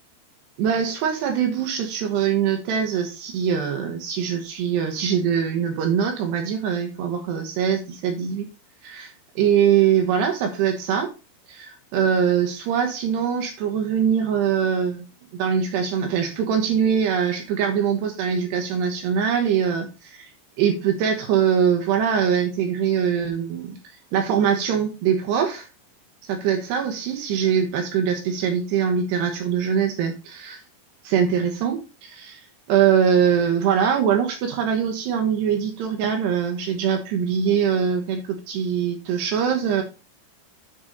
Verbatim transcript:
Bah, soit ça débouche sur, heu, une thèse si, heu, si je suis, heu, si j'ai de une bonne note, on va dire, heu, il faut avoir, heu, seize-dix-sept-dix-huit et voilà, ça peut être ça. Heu, soit sinon je peux revenir, heu, dans l'éducation enfin, je peux continuer, heu, je peux garder mon poste dans l'éducation nationale et heu et peut-être, heu, voilà, heu, intégrer, hem, la formation des profs. Ça peut être ça aussi, si j'ai parce que la spécialité en littérature de jeunesse, beh, c'est intéressant. Heu, voilà ou alors je peux travailler aussi en milieu éditorial, heu, j'ai déjà publié, heu, quelques petites choses, heu